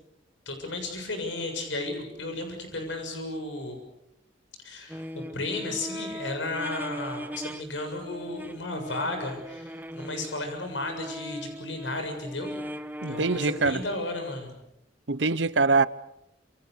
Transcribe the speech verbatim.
totalmente diferente. E aí eu, eu lembro que pelo menos o, o prêmio, assim, era, se eu não me engano, uma vaga numa escola renomada de, de culinária, entendeu? É uma coisa Entendi, bem cara. da hora, mano. Entendi, cara.